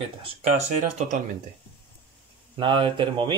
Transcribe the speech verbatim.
Caseras totalmente. Nada de Thermomix.